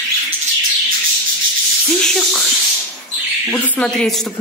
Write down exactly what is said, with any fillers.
Птичек. Буду смотреть, чтобы